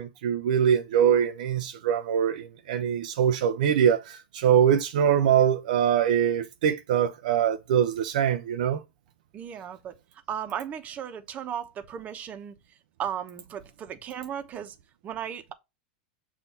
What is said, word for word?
to really enjoy in Instagram or in any social media. So it's normal uh, if TikTok uh, does the same, you know? Yeah, but um, I make sure to turn off the permission um for for the camera because when I